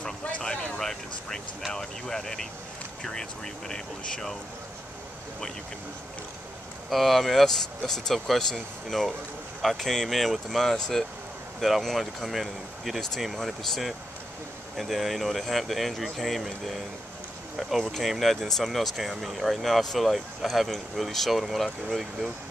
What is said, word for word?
From the time you arrived in spring to now, have you had any periods where you've been able to show what you can do? Uh, I mean, that's that's a tough question. You know, I came in with the mindset that I wanted to come in and get this team one hundred percent, and then you know the the injury came, and then I overcame that. Then something else came. I mean, right now I feel like I haven't really showed them what I can really do.